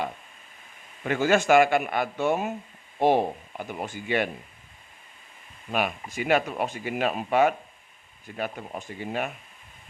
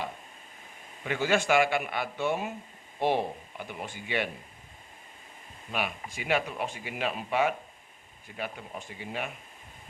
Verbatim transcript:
Berikutnya setarakan atom O, atom oksigen. Nah, di sini atom oksigennya empat, di sini atom oksigennya